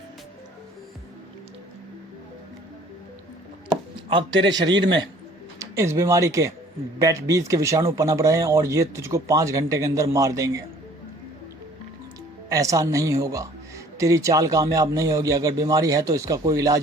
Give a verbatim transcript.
अब तेरे शरीर में इस बीमारी के बैट बीज के विषाणु पनप रहे हैं और ये तुझको पाँच घंटे के अंदर मार देंगे। ऐसा नहीं होगा, तेरी चाल कामयाब नहीं होगी। अगर बीमारी है तो इसका कोई इलाज